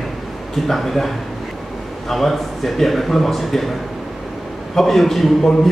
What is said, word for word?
คิดต่างไม่ได้ถามว่าเสียเปรียบไหมผู้รับเหมาเสียเปรียบไหมเพราะ พี แอล คิว บน